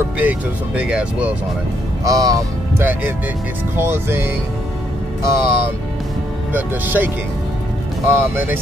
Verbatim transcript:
big, so there's some big ass wheels on it. Um, that it, it, it's causing um, the, the shaking. Um, and they